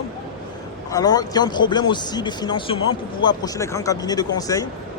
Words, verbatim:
alors qui ont un problème aussi de financement pour pouvoir approcher les grands cabinets de conseil.